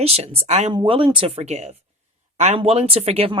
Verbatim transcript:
I am willing to forgive. I am willing to forgive